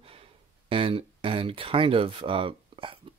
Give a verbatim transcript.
and and kind of uh,